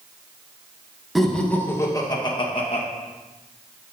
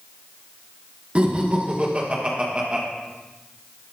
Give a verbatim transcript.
(no speech)